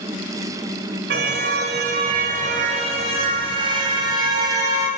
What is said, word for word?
(no speech)